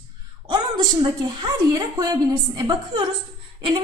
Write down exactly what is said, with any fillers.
Onun dışındaki her yere koyabilirsin. E bakıyoruz.